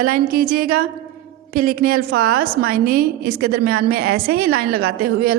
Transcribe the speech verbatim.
Line कीजिएगा। फिर लिखने अल्फाज मायने, इसके दरमियान में ऐसे ही लाइन लगाते हुए